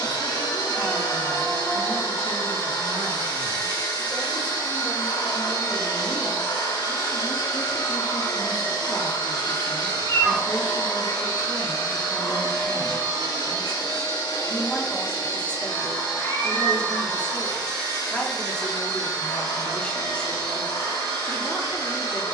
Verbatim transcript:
Rather than its ability to combat conditions, did not believe that